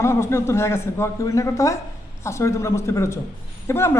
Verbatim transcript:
আমার প্রশ্নের উত্তর হয়ে গেছে, গ কিভাবে নির্ণয় করতে হয়, আশা করি তোমরা বুঝতে পেরেছো। এবার আমরা